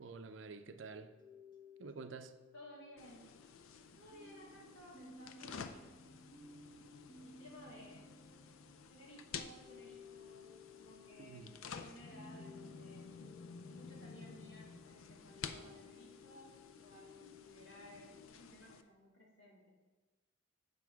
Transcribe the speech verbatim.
Hola Mari, ¿qué tal? ¿Qué me cuentas? Todo bien. Todo bien, acá estaba pensando en el tema de tener hijos, tener hijos, como que en una edad en donde muchas amigas mías están pensando en tener hijos, o algo similar, y temas como muy presentes.